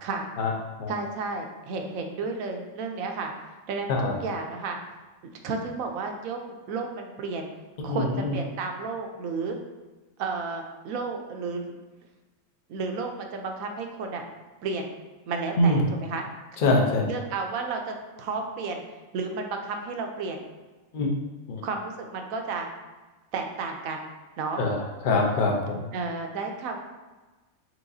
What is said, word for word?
ค่ะ ครับครัใบช่ๆ เห็นเห็นด้วยเลยเรื่องเนี้ยค่ะ ดังนั้นทุกออาย่างอะค่ะ เขาถึงบอกว่าโยกโลกมันเปลี่ยน อืคนจะเปลี่ยนมตามโลกหรือเอ่อโลกหรือหรือโลกมันจะบังคับให้คนอะเปลี่ยนมันแล้วแต่อืมถูกไหมคะใช่เลือกๆเอาว่าเราจะพร้อมเปลี่ยนหรือมันบังคับให้เราเปลี่ยนอืมอืมความรู้สึกมันก็จะแตกต่างกันเนาะครับครับครับผมเอ่อได้ค่ะ